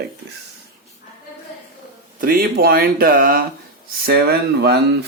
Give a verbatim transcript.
like this. three point seven one